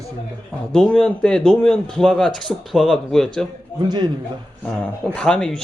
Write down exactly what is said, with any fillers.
어, 노무현 때 노무현 부하가 직속 부하가 누구였죠? 문재인입니다. 아, 그럼 다음에 유시